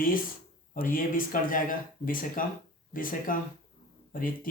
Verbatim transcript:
बीस और ये बीस कट जाएगा, बीस से कम, बीस से कम और ये